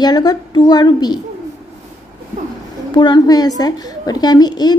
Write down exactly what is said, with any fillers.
ইয়াৰ লগত টু আৰু বি পূৰণ হৈ আছে গতিকে আমি এই